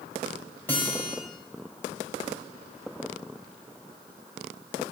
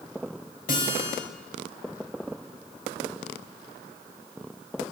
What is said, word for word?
(no speech)